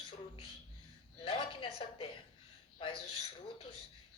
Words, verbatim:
frutos, não aqui nessa terra, mas os frutos